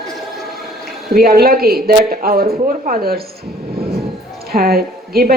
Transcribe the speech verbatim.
We are lucky that our forefathers have given